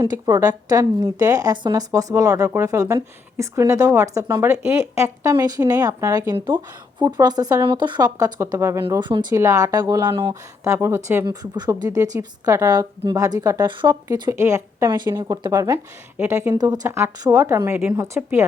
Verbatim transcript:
Authentic প্রোডাক্টটা নিতে as soon as possible order করে ফেলবেন। স্ক্রিনে দেওয়া হোয়াটসঅ্যাপ নাম্বারে এই একটা মেশিনে আপনারা কিন্তু ফুড প্রসেসরের মতো সব কাজ করতে পারবেন। রসুন ছিলা, আটা গোলানো, তারপর হচ্ছে সবজি দিয়ে চিপস কাটা, ভাজি কাটা, সব কিছু এই একটা মেশিনে করতে পারবেন। এটা কিন্তু হচ্ছে আটশো ওয়াট আর মেড ইন হচ্ছে পিয়ার।